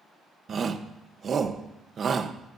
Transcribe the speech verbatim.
(no speech)